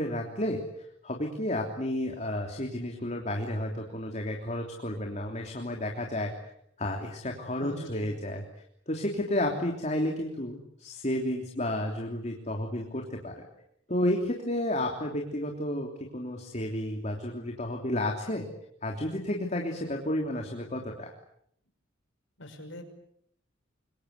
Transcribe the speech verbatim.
রাখলে হবে কি আপনি আ সেই জিনিসগুলোর বাহিরে হয়তো কোনো জায়গায় খরচ করবেন না। অনেক সময় দেখা যায় আ এক্সট্রা খরচ হয়ে যায়। তো সেক্ষেত্রে আপনি চাইলে কিন্তু সেভিংস বা জরুরি তহবিল করতে পারেন। তো এই ক্ষেত্রে আপনার ব্যক্তিগত কি কোনো সেভিং বা জরুরি তহবিল আছে? আর যদি থেকে থাকে সেটার পরিমাণ আসলে কতটা? আসলে